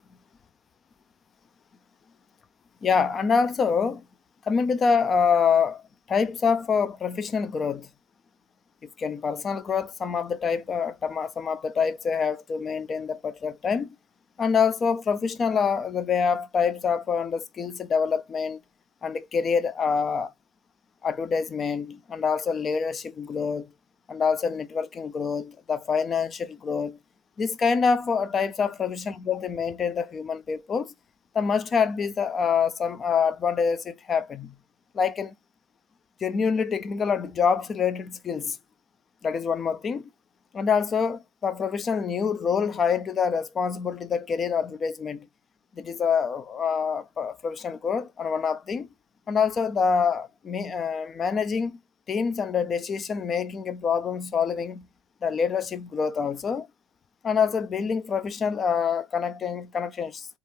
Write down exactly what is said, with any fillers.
Yeah, and also coming to the uh, types of uh, professional growth. If can personal growth, some of the type, uh, tama- some of the types I have to maintain the particular time, and also professional uh, the way of types of uh, and the skills development and career uh, advertisement and also leadership growth and also networking growth, the financial growth. This kind of uh, types of professional growth they maintain the human peoples. The must have be the uh, some uh, advantages it happen, like in genuinely technical and jobs related skills. That is one more thing. And also the professional new role hired to the responsibility the career advertisement. That is a, uh uh, professional growth and one of thing. And also the ma- uh, managing teams and the decision making a problem solving the leadership growth also and also building professional uh, connecting connections